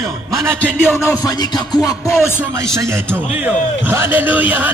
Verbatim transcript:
Maana ndio unaofanyika kuwa boss wa maisha yetu. Haleluya.